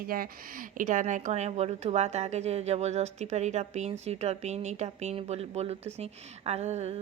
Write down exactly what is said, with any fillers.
जाए इटा नहीं कने बोलू तो बात आगे जे जबरदस्ती पर इटा पिन स्वेटर पिन इटा पिन बोलू तो सी आर